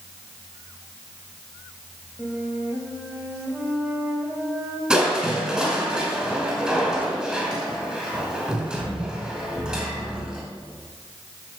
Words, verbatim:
(no speech)